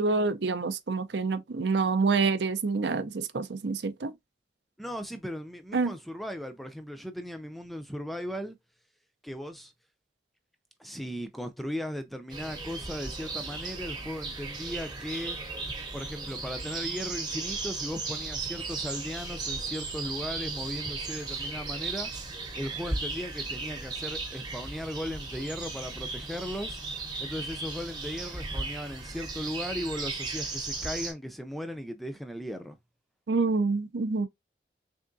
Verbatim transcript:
digamos, como que no, no mueres ni nada de esas cosas, ¿no es cierto? No, sí, pero mi- mismo Ah, en Survival, por ejemplo, yo tenía mi mundo en Survival que vos, si construías determinada cosa de cierta manera, el juego entendía que, por ejemplo, para tener hierro infinito, si vos ponías ciertos aldeanos en ciertos lugares moviéndose de determinada manera, el juego entendía que tenía que hacer spawnear golems de hierro para protegerlos. Entonces esos golems de hierro spawneaban en cierto lugar y vos los hacías que se caigan, que se mueran y que te dejen el hierro. mm, ujú.